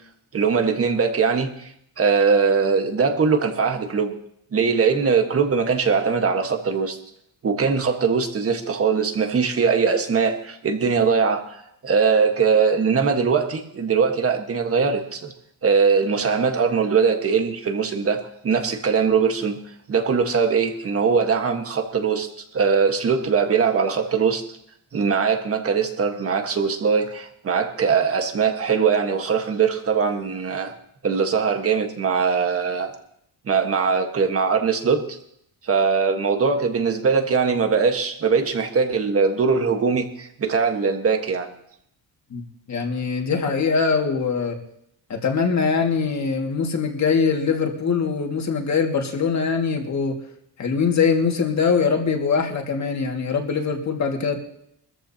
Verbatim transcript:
اللي هما الاثنين باك يعني. آه، ده كله كان في عهد كلوب. ليه؟ لان كلوب ما كانش بيعتمد على خط الوسط، وكان خط الوسط زفت خالص، ما فيش فيه اي اسماء، الدنيا ضايعه. آه، ك- انما دلوقتي دلوقتي لا، الدنيا اتغيرت. آه، المساهمات ارنولد بدات تقل في الموسم ده، نفس الكلام روبرتسون. ده كله بسبب ايه؟ ان هو دعم خط الوسط. آه، سلوت بقى بيلعب على خط الوسط، معاك ماكاليستر، معاك سوبسلاي، معاك آه، اسماء حلوه يعني، وخرافنبرغ طبعا آه، اللي ظهر جامد مع مع مع, مع ارن سلوت. فالموضوع كان بالنسبه لك يعني ما بقاش ما بقتش محتاج الدور الهجومي بتاع الباك يعني. يعني دي حقيقة، وأتمنى يعني الموسم الجاي ليفربول والموسم الجاي لبرشلونة يعني يبقوا حلوين زي الموسم ده، ويا رب يبقوا أحلى كمان يعني. يا رب ليفربول بعد كده